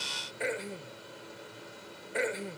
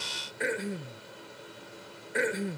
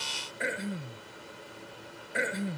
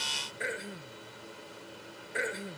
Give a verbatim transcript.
(no speech)